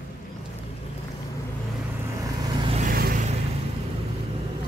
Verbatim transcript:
(no speech)